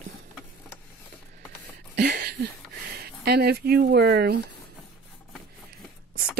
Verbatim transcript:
And if you were